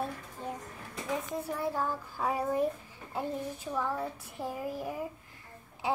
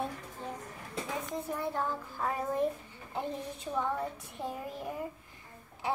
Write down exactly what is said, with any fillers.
Thank you. This is my dog Harley, and he's a Chihuahua Terrier.